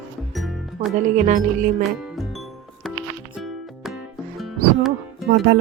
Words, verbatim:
ಮೊದಲಿಗೆ ನಾನಿಲ್ಲಿ ಮ್ಯಾ ಸೊ ಮೊದಲು